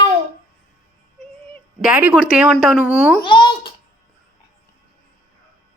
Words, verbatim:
Daddy కొడితే ఏమంటావు నువ్వు?